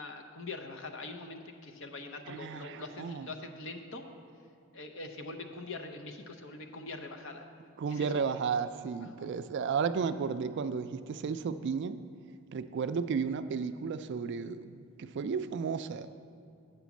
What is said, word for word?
una cumbia relajada. Hay un momento en que si al vallenato lo, lo, lo, haces, lo haces lento, eh, eh, se vuelve cumbia, en México se vuelve cumbia rebajada. Cumbia rebajada, sí. Pero ahora que me acordé cuando dijiste Celso Piña, recuerdo que vi una película sobre, que fue bien famosa,